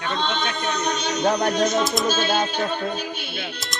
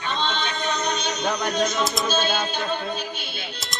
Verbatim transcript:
আস্তে আস্তে